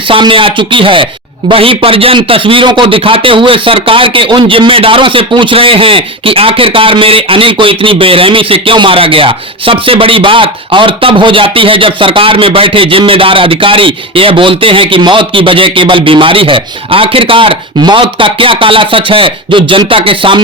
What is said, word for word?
सामने आ चुकी है। वहीं परिजन तस्वीरों को दिखाते हुए सरकार के उन जिम्मेदारों से पूछ रहे हैं कि आखिरकार मेरे अनिल को इतनी बेरहमी से क्यों मारा गया। सबसे बड़ी बात और तब हो जाती है जब सरकार में बैठे जिम्मेदार अधिकारी यह बोलते हैं कि मौत की वजह केवल बीमारी है। आखिरकार मौत का क्या काला सच है जो जनता के सामने